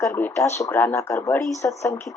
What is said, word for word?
कर बेटा शुक्राना कर, बड़ी सत्संग की